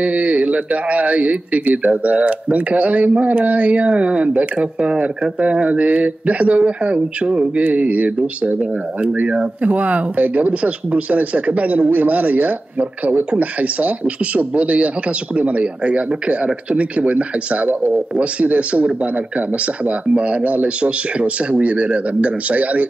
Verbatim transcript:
la dhacayay tigidhada dhanka ay marayaan dhakafaar ka qaade dhexda waxa uu joogay dhusada allayaab wow gabadha saas ku gursanaysa ka bacdina uu imaanaya marka way ku naxaysaa isku soo boodayaan halkaas ku dhimanayaan ayaa markay aragto ninkii way naxaysaaba oo wasiida sawir baan arkaa masaxba ma la soo sixiro sahwiye beelada garanaysa yani